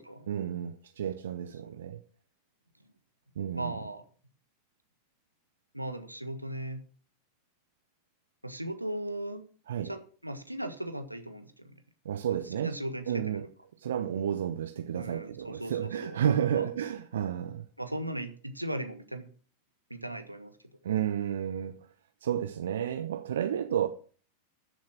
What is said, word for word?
うんうん、シチュエーションですもんね。うんうん。まあ、まあでも仕事ね。まあ、仕事、ちゃん、はい。まあ好きな人とかだったらいいと思うんですけどね。まあ、そうですね。好きな仕事に就けてうんうん。るのか。それはもう思う存分してくださいっていううん、そうところですよね。そうそうそう。まあ、うん。まあそんなのいいち割も満た満たないと思いますけど。うーん、そうですね。ま、プライベート